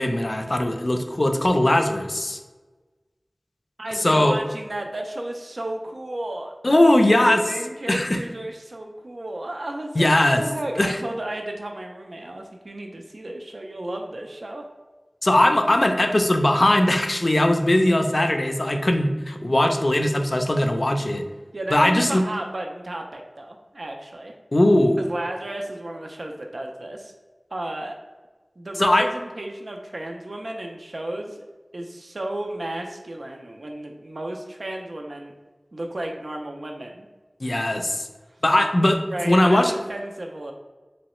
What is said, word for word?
admit I thought it, it looked cool. It's called Lazarus. I've so, been watching that. That show is so cool. Oh yes. The main characters are so cool. I was yes. Like, I told I had to tell my roommate. I was like, you need to see this show. You'll love this show. So I'm I'm an episode behind actually. I was busy on Saturday, so I couldn't watch the latest episode. I still gotta watch it. Yeah, but I just a hot button topic though, actually. Ooh. Because Lazarus is one of the shows that does this. Uh, the so representation I... of trans women in shows is so masculine when the, most trans women look like normal women. Yes, but I but right? when I watched offensive.